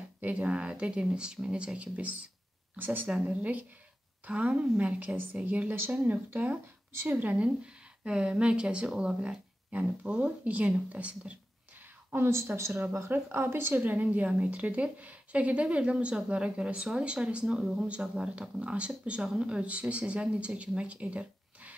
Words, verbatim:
dediyimiz kimi necə ki biz səsləndiririk. Tam mərkəzdə yerləşən nöqtə bu çevrənin e, mərkəzi ola bilər. Yəni bu Y nöqtəsidir. onuncu tapşırığa baxırıq. A B çevrənin diametridir. Şəkildə verilən bucaqlara görə sual işarəsinə uyğun bucaqları tapın. Aşıq bucağının ölçüsü sizə necə kömək edir?